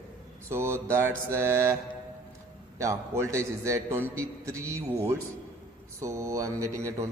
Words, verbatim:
So that's uh, yeah, voltage is there twenty-three volts. So I'm getting a twenty